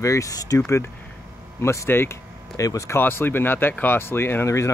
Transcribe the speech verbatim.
Very stupid mistake. It was costly, but not that costly, and the reason